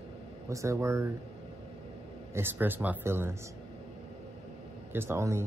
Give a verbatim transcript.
what's that word? Express my feelings. It's the only